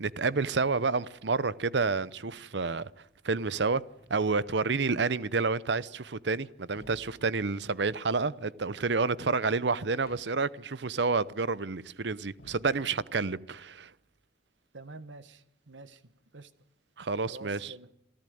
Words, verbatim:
نتقابل سوا بقى في مرة كده نشوف آه، فيلم سوا، او توريني الانمي ده لو انت عايز تشوفه تاني. ما دام انت عايز تشوف تاني ال سبعين حلقة، انت قلت لي اه نتفرج عليه لوحدنا، بس ايه رأيك نشوفه سوا تجرب الاكسبيرينس دي؟ وصدقني مش هتكلم. تمام، ماشي ماشي، قشطة. خلاص خلاص ماشي.